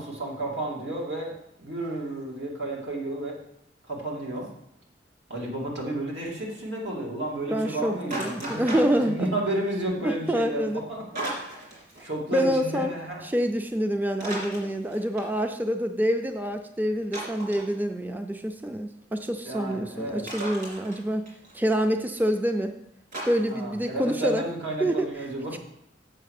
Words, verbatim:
susam kapan diyor ve gürr diye kay kayıyor ve kapanıyor. Ali Baba tabii böyle dehşet içinde kalıyor. Ulan böyle ben bir şey var mıydı? Bizim haberimiz yok böyle bir şeyler. Ben olsam şey düşünürüm yani Ali Baba'nın yerinde. Acaba ağaçlara da devril, ağaç devril desem devrilir mi ya? Düşünsene. Açıl susam yani, diyorsun. Evet. Açılıyor yani. Acaba kerameti sözde mi? Böyle bir, bir de konuşarak.